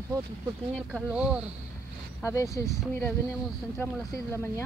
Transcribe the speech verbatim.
Nosotros, porque en el calor, a veces, mira, venimos, entramos a las seis de la mañana.